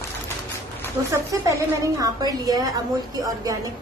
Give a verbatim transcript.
तो सबसे पहले मैंने यहाँ पर लिया है अमूल की ऑर्गेनिक